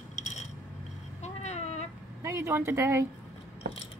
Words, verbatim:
How you doing today?